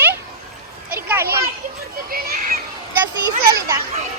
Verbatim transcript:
ഒരു കളി സീസൺ ഇതാ